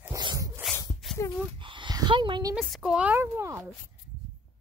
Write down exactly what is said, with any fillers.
Hi, my name is Squirrel.